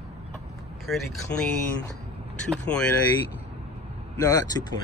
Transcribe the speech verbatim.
Pretty clean two point eight. No, not two point eight.